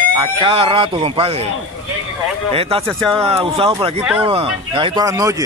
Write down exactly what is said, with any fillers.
A cada rato, compadre. Esta se ha usado por aquí toda, casi todas las noches.